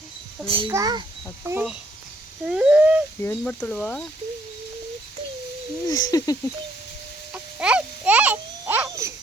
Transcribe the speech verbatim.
ಏನ್ ಮಾಡ್ತಾಳವ?